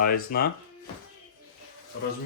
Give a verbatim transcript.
Айзна. Розумію.